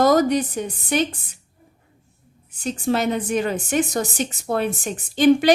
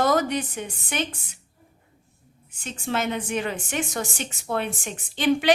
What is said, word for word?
So this is six. six minus zero is six. So six point six. In place